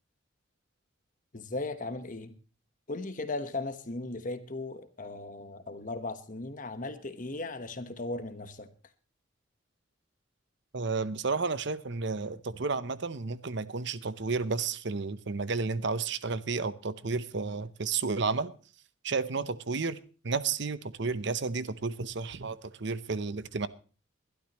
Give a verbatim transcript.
ازيك عامل ايه؟ قول لي كده الخمس سنين اللي فاتوا آه، او الاربع سنين عملت ايه علشان تطور من نفسك؟ أه، بصراحة أنا شايف إن التطوير عامة ممكن ما يكونش تطوير بس في ال- في المجال اللي أنت عاوز تشتغل فيه أو تطوير في في سوق العمل. شايف إن هو تطوير نفسي وتطوير جسدي، تطوير في الصحة، تطوير في الاجتماع.